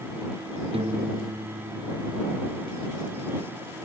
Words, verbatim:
(no speech)